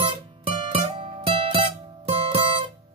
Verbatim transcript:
(no speech)